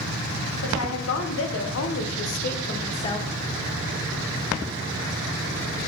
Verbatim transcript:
But I have gone thither only to escape from myself.